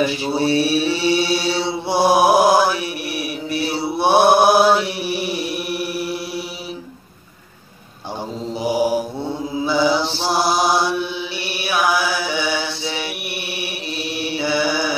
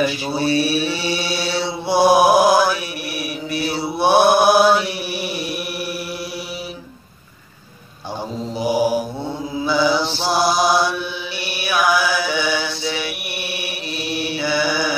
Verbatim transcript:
غير الظالمين بالظالمين اللهم صل على سيدنا